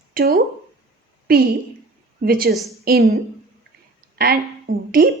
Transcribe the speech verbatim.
to P, which is in, and D